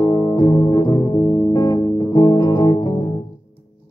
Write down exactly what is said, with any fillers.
(no speech)